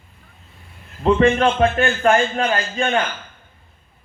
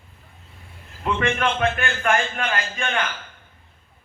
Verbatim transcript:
ભૂપેન્દ્ર પટેલ સાહેબના રાજ્યના